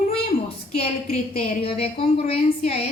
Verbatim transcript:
Concluimos que el criterio de congruencia es